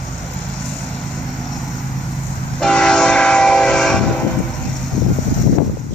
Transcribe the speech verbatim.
(no speech)